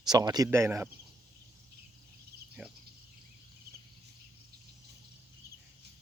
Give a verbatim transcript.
สองอาทิตย์ได้นะครับ